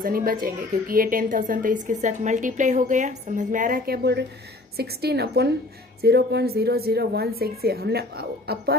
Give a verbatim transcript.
नहीं बचेंगे क्योंकि ये टेन थाउजेंड तो इसके साथ मल्टीप्लाई हो गया। समझ में आ रहा है क्या बोल रहे? सिक्सटीन अपन zero point zero zero one six है, हमने अपर